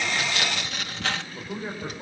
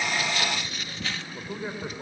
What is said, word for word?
Well, who got this